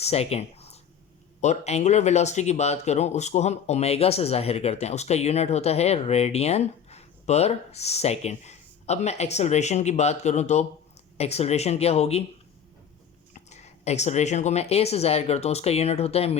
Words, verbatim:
Second. और angular velocity की बात करूं उसको हम ओमेगा से ज़ाहिर करते हैं, उसका यूनिट होता है रेडियन पर सेकेंड। अब मैं एक्सेलरेशन की बात करूं तो एक्सेलरेशन क्या होगी, एक्सेलरेशन को मैं ए से ज़ाहिर करता हूं, उसका यूनिट होता है